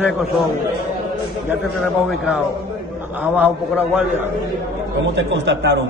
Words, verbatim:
Show, ya te tenemos ubicado abajo un poco la guardia. ¿Cómo te constataron?